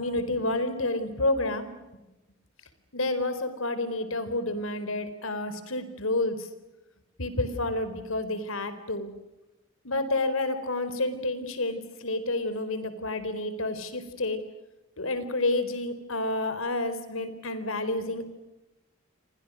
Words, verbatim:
community volunteering program, there was a coordinator who demanded uh, strict rules people followed because they had to. But there were constant tensions later, you know, when the coordinator shifted to encouraging uh, us when, and valuing